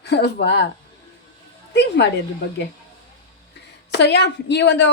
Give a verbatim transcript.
ಅಲ್ವಾ? ಥಿಂಕ್ ಮಾಡಿ ಅದ್ರ ಬಗ್ಗೆ. ಸೊ ಯಾ ಈ ಒಂದು